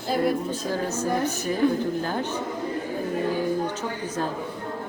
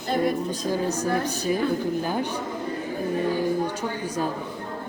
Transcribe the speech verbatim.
Evet, uluslararası hepsi ödüller. Ee, çok güzel.